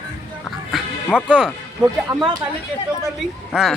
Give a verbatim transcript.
మొక్కు మొక్కి అమ్మ తల్లి చేస్తావు తల్లి